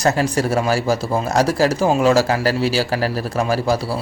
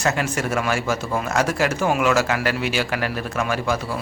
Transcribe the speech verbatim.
Seconds இருக்கிற மாதிரி பார்த்துக்கோங்க. அதுக்கு அடுத்து உங்களோட கண்டென்ட் வீடியோ கண்டென்ட் இருக்கிற மாதிரி பார்த்துக்கோங்க.